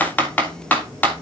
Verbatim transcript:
(no speech)